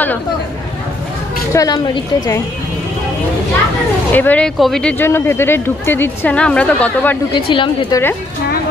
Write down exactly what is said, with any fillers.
চলো চলো আমরা ওদিকটা যাই। এবারে কোভিডের জন্য ভেতরে ঢুকতে দিচ্ছে না, আমরা তো গতবার ঢুকেছিলাম ভেতরে।